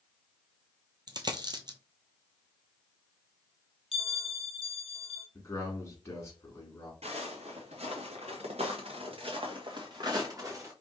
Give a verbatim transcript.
The ground was desperately rough.